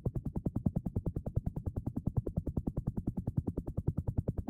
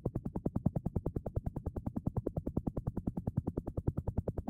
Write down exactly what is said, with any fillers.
(no speech)